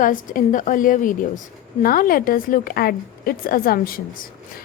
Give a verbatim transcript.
discussed in the earlier videos. Now let us look at its assumptions.